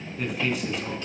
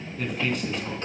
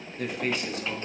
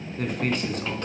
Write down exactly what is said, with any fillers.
their faces